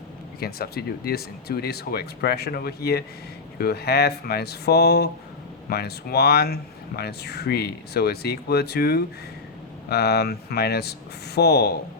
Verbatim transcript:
You can substitute this into this whole expression over here. You will have minus four, minus one, minus three. So it's equal to um, minus four